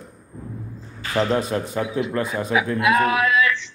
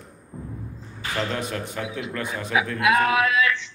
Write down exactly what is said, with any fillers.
सदा सत, सत्य प्लस असत्य में से